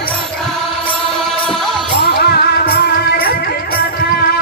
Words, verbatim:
(no speech)